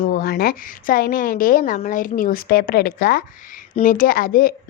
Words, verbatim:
പോവുകയാണ്. സോ അതിന് വേണ്ടി നമ്മളൊരു ന്യൂസ് പേപ്പർ എടുക്കുക. എന്നിട്ട് അത്